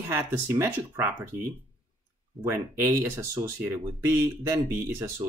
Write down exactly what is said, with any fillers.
had the symmetric property, when A is associated with B, then B is associated